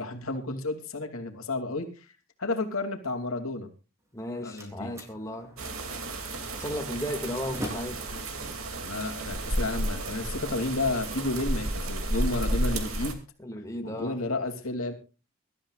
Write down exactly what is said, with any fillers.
حتى ما كنتش قلت السنه كان هيبقى صعب قوي. هدف القرن بتاع مارادونا ماشي الارجنتين. عايش والله. وصلنا في بداية كده اهو مش عايش. آه، كاس العالم انا ستة وسبعين ده في جولين ما ينفعوش. جول مارادونا اللي بالايد اللي بالايد والجول اه اللي رقص فيه اللعب